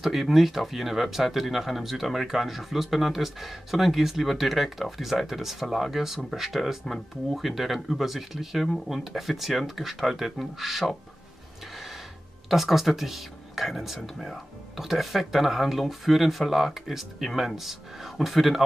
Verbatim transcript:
eben nicht auf jene Webseite, die nach einem südamerikanischen Fluss benannt ist, sondern gehst lieber direkt auf die Seite des Verlages und bestellst mein Buch in deren übersichtlichem und effizient gestalteten Shop. Das kostet dich keinen Cent mehr. Doch der Effekt deiner Handlung für den Verlag ist immens. Und für den